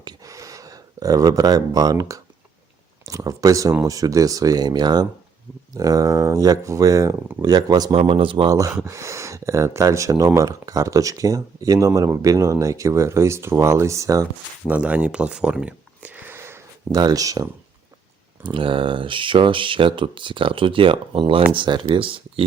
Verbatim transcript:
Вибираємо банк, вписуємо сюди своє ім'я, як ви, як вас мама назвала. Далі номер карточки і номер мобільного, на який ви реєструвалися на даній платформі. Далі, що ще тут цікаво? Тут є онлайн-сервіс.